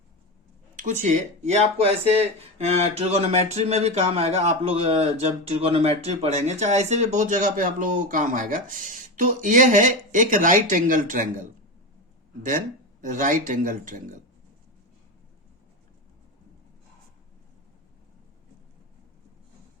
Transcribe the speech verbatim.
कुछ ये ये आपको ऐसे ट्रिगोनोमेट्री में भी काम आएगा। आप लोग जब ट्रिगोनोमेट्री पढ़ेंगे, चाहे ऐसे भी बहुत जगह पे आप लोगों को काम आएगा। तो ये है एक right angle triangle, then right angle triangle.